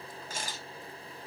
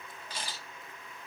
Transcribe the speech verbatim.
(no speech)